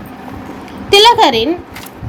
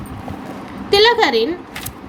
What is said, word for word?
திலகரின்